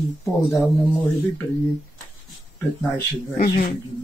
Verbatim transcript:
Po, dávno mohli byť první pätnásť dvadsať mm-hmm. ľudí.